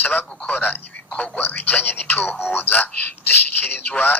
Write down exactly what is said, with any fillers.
saba gukora ibikorwa bijanye n'itohoza zishikirizwa